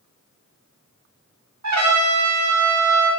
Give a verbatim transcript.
(no speech)